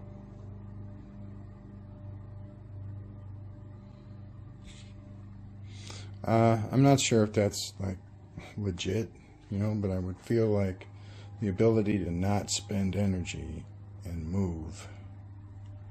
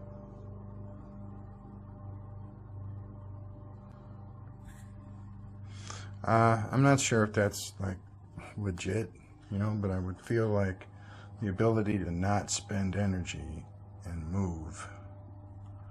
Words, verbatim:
Uh, I'm not sure if that's like legit, you know, but I would feel like the ability to not spend energy and move